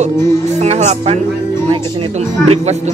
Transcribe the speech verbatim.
setengah delapan naik ke sini tuh breakfast tuh.